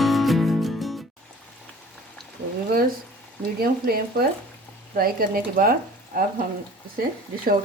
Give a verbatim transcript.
तो viewers medium flame पर fry करने के बाद अब हम इसे डिश आउट